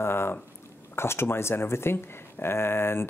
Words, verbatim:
uh, customized and everything. And